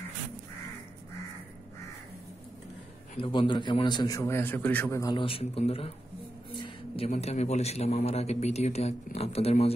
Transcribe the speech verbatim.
Hello বন্ধুরা, কেমন আছেন সবাই? আশা করি সবাই ভালো আছেন বন্ধুরা। যেমনটি আমি বলেছিলাম আমার আগের ভিডিওতে আপনাদের মাঝে